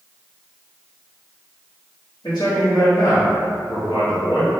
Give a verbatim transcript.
It's taking time now, replied the boy.